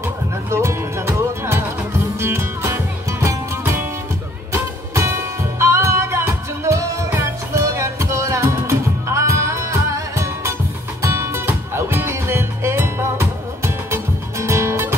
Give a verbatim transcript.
(no speech)